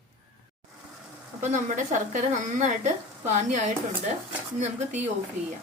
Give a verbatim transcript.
അപ്പോൾ നമ്മുടെ ശർക്കര നന്നായിട്ട് പാനിയായിട്ടുണ്ട്. ഇനി നമുക്ക് തീ ഓഫ് ചെയ്യാം.